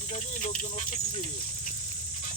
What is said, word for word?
লোকজন